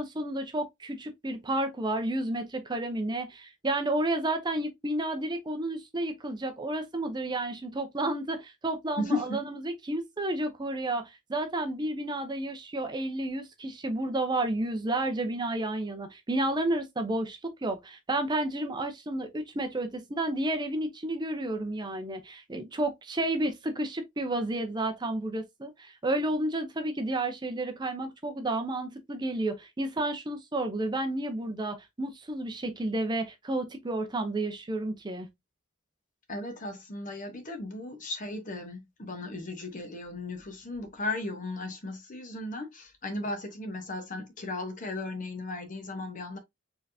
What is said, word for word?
sonunda çok küçük bir park var. yüz metrekare mi ne? Yani oraya zaten yık, bina direkt onun üstüne yıkılacak. Orası mıdır yani şimdi toplantı toplanma alanımız ve kim sığacak oraya? Zaten bir binada yaşıyor elli yüz kişi. Burada var yüzlerce bina yan yana. Binaların arasında boşluk yok. Ben penceremi açtığımda üç metre ötesinden diğer evin içini görüyorum yani. E, Çok şey bir sıkışık bir vaziyet zaten burası. Öyle olunca tabii ki diğer şehirlere kaymak çok daha mantıklı geliyor. İnsan şunu sorguluyor. Ben niye burada mutsuz bir şekilde ve kaotik bir ortamda yaşıyorum ki? Evet aslında ya bir de bu şey de bana üzücü geliyor. Nüfusun bu kadar yoğunlaşması yüzünden hani bahsettiğim gibi mesela sen kiralık ev örneğini verdiğin zaman bir anda